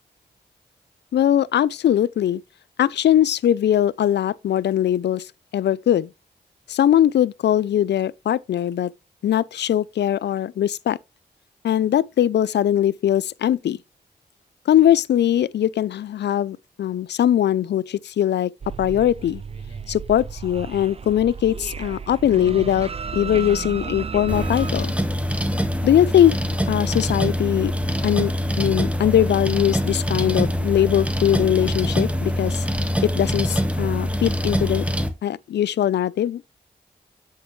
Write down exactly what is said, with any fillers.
Well, absolutely. Actions reveal a lot more than labels ever could. Someone could call you their partner but not show care or respect, and that label suddenly feels empty. Conversely, you can h- have um, someone who treats you like a priority, supports you, and communicates uh, openly without ever using a formal title. Do you think uh, society un- I mean, undervalues this kind of label-free relationship because it doesn't uh, fit into the uh, usual narrative?